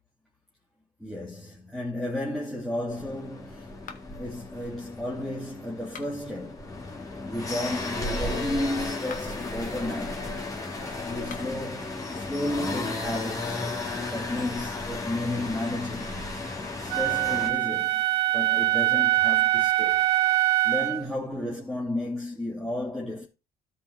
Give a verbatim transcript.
Yes, and awareness is also is it's always uh, the first step. You don't eliminate stress overnight. You slow, slowly build habits that makes it meaning manageable. Stress will visit, but it doesn't have to stay. Learning how to respond makes you all the difference.